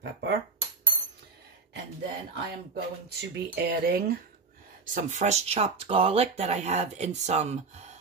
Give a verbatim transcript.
pepper. And then I am going to be adding some fresh chopped garlic that I have in some